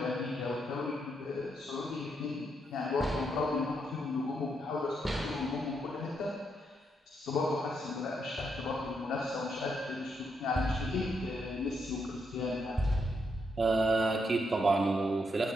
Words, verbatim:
يعني لو الدوري السعودي الاثنين يعني برضه رغم ان هم فيهم نجوم وبيحاولوا يستقطبوا نجوم من كل حته، بس برضه حاسس ان لا مش قد برضه المنافسه ومش قد مش يعني مش بتيجي ميسي وكريستيانو يعني. آه، اكيد طبعا. وفي الاخر